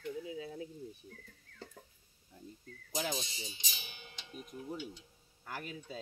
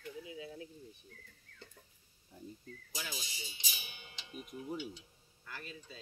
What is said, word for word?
সজনের জায়গা নাকি বেশি কটা বসছেন কিছু বলিনি আগের তাই